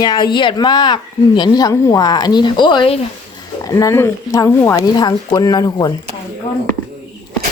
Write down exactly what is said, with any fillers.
ยาวเหยียดมากอันนี้ทั้งหัวอันนี้โอ้ยอันนั้นทั้งหัวนี่ทั้งก้นนะทุกคนทั้งก้น